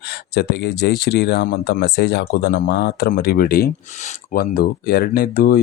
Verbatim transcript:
ಜೊತೆಗೆ ಜೈ ಶ್ರೀರಾಮ್ ಅಂತ ಮೆಸೇಜ್ ಹಾಕೋದನ್ನು ಮಾತ್ರ ಮರಿಬೇಡಿ. ಒಂದು ಎರಡನೇದ್ದು